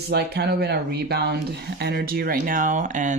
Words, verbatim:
It's like kind of in a rebound energy right now, and